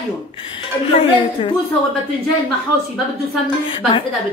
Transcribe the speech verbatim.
الجمبري الكوسه والباذنجان محوشي ما بده سمنه بس اذا